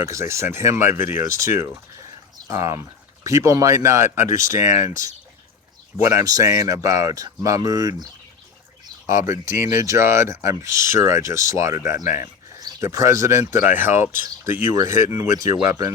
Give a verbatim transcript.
because I send him my videos too. Um, people might not understand what I'm saying about Mahmoud Ahmadinejad. I'm sure I just slaughtered that name. The president that I helped, that you were hitting with your weapons.